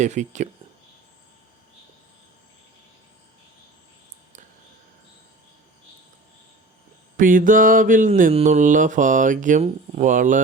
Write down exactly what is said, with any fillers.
ലഭിക്കും. പിതാവിൽ നിന്നുള്ള ഭാഗ്യം വളരെ